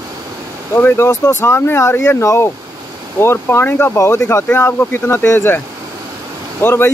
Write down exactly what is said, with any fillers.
तो भाई दोस्तों सामने आ रही है नाव और पानी का बहाव दिखाते हैं आपको कितना तेज है। और भाई